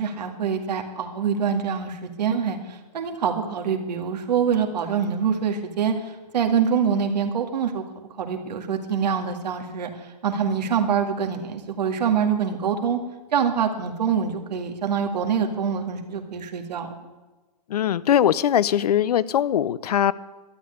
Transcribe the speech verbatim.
还会再熬一段这样的时间嘿。那你考不考虑，比如说为了保证你的入睡时间，在跟中国那边沟通的时候，考不考虑，比如说尽量的像是让他们一上班儿就跟你联系，或者一上班儿就跟你沟通，这样的话可能中午你就可以相当于国内的中午的同时就可以睡觉了。嗯，对，我现在其实因为中午他